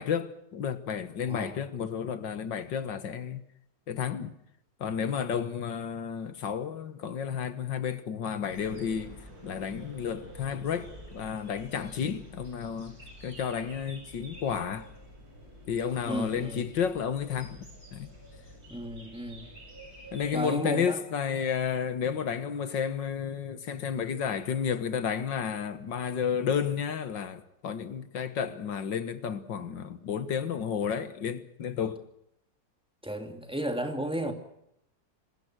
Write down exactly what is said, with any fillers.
trước cũng được, bảy lên bảy trước, một số luật là lên bảy trước là sẽ sẽ thắng. Còn nếu mà đồng uh, sáu có nghĩa là hai hai bên cùng hòa bảy đều thì lại đánh lượt tie break và đánh chạm chín. Ông nào cho đánh chín quả thì ông nào ừ. lên chín trước là ông ấy thắng. Ừ, ừ. Nên cái môn tennis này nếu mà đánh, ông mà xem xem xem mấy cái giải chuyên nghiệp người ta đánh là ba giờ đơn nhá, là có những cái trận mà lên đến tầm khoảng bốn tiếng đồng hồ đấy, liên liên tục. Trời, ý là đánh bốn tiếng không?